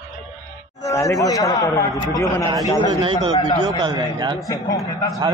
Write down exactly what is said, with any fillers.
Video बना रहा है, नहीं तो वीडियो कर रहे हैं यार।